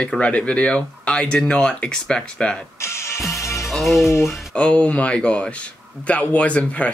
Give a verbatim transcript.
make a Reddit video. I did not expect that. Oh, oh my gosh. That was impressive.